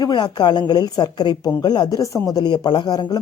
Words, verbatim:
திருவிழா காலங்களில் சர்க்கரை பொங்கல், அதிரசம் முதலிய பலகாரங்களும்